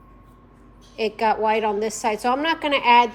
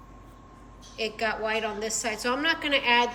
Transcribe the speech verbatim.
it got white on this side. So I'm not going to add